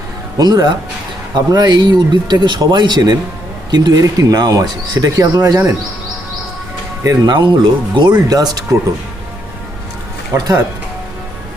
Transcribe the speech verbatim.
বন্ধুরা, আপনারা এই উদ্ভিদটাকে সবাই চেনেন, কিন্তু এর একটি নাম আছে। সেটা কি আপনারা জানেন? এর নাম হলো গোল্ড ডাস্ট ক্রোটন। অর্থাৎ